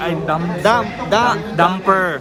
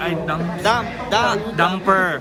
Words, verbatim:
Ay, dump, dump, dumper.